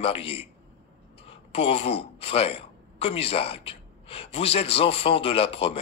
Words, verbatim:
mariés. Pour vous, frères, comme Isaac, vous êtes enfants de la promesse.